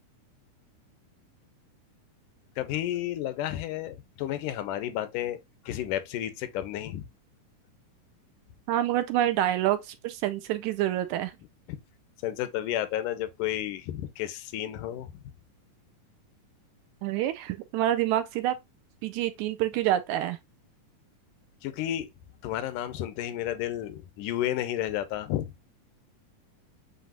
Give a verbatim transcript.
कभी लगा है तुम्हें कि हमारी बातें किसी वेब सीरीज से कम नहीं? हाँ, मगर तुम्हारे डायलॉग्स पर सेंसर की जरूरत है। सेंसर तभी आता है ना जब कोई किस सीन हो। अरे, तुम्हारा दिमाग सीधा पीजी एटीन पर क्यों जाता है? क्योंकि तुम्हारा नाम सुनते ही मेरा दिल यूए नहीं रह जाता।